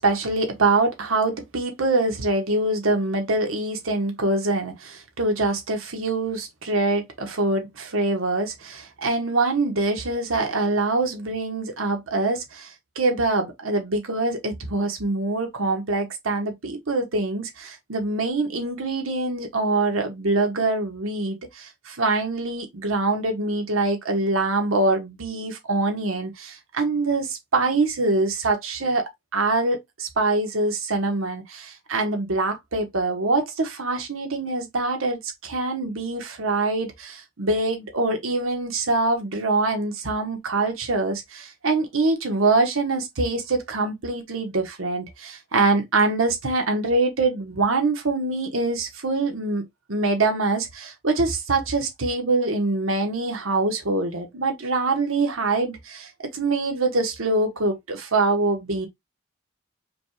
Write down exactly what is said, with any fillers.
especially about how the people has reduced the Middle Eastern cuisine to just a few street food flavors. And one dish is I allows brings up is kebab uh, because it was more complex than the people thinks. The main ingredients are blugger wheat, finely grounded meat like a lamb or beef, onion, and the spices such uh, all spices, cinnamon, and the black pepper. What's the fascinating is that it can be fried, baked, or even served raw in some cultures, and each version is tasted completely different. And understand underrated one for me is full m- medamas, which is such a staple in many households but rarely hyped. It's made with a slow cooked fava bean